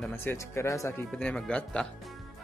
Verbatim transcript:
message කරා සකීප දිනම ගත්තා